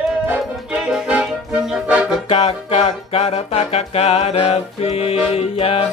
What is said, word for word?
Com a cara tá com a cara feia.